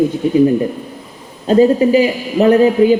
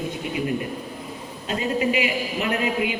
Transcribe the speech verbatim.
സൂചിപ്പിക്കുന്നുണ്ട്. അദ്ദേഹത്തിൻ്റെ വളരെ പ്രിയ